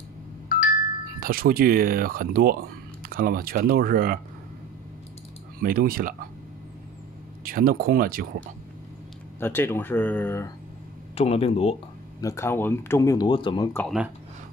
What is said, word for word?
它数据很多，看了吧？全都是没东西了，全都空了几乎。那这种是中了病毒，那看我们中病毒怎么搞呢？